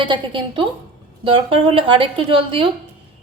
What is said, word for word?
এটাকে কিন্তু দরকার হলে আরেকটু জল দিও,